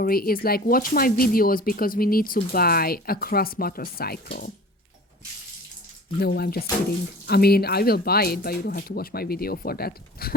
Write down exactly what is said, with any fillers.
is like, watch my videos because we need to buy a cross motorcycle. No, I'm just kidding. I mean, I will buy it, but you don't have to watch my video for that.